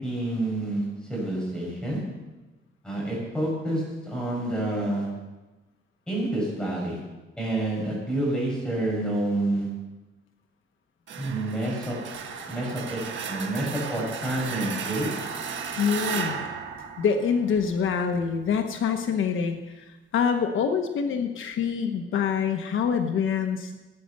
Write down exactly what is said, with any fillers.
European civilization. Uh, it focused on the Indus Valley and a few later known Meso- Mesopo- Mesopotamian groups. Mm, the Indus Valley. That's fascinating. I've always been intrigued by how advanced